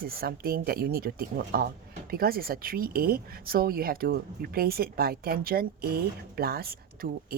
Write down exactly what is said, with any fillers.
is something that you need to take note of because it's a three A, so you have to replace it by tangent A plus two A.